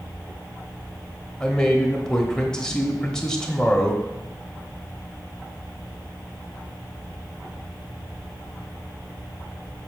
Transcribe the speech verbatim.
I made an appointment to see the princess tomorrow.